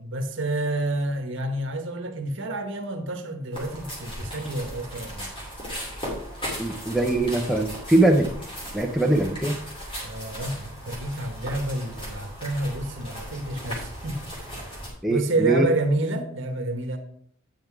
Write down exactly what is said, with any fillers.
بس آه، يعني عايز اقول لك ان في العاب ياما انتشرت دلوقتي بتسلي وقتها يعني. زي ايه مثلا؟ في بدل، لعبت بدل قبل كده. اه بقيت عن اللعبه اللي لعبتها، بص ما عقلتش نفسي. بص، ليه هي لعبه ليه؟ جميله، لعبه جميله